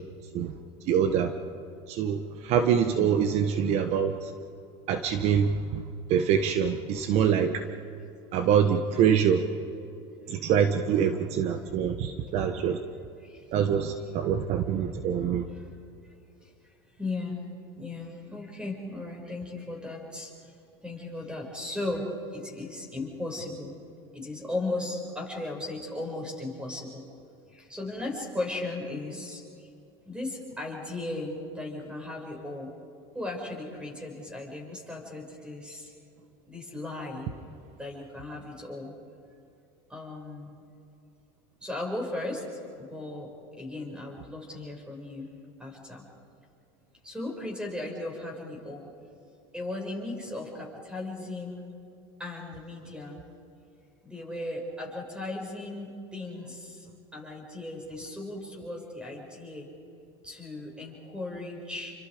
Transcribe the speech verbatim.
to the other. So having it all isn't really about achieving perfection. It's more like about the pressure to try to do everything at once. That's just that's what's what having it all mean. Yeah, yeah. Okay, all right. Thank you for that. Thank you for that. So it is impossible. It is almost, actually, I would say it's almost impossible. So the next question is this idea that you can have it all. Who actually created this idea? Who started this this lie that you can have it all? Um, so I'll go first, but again, I would love to hear from you after. So, who created the idea of having it all? It was a mix of capitalism and media. They were advertising things and ideas. They sold towards the idea to encourage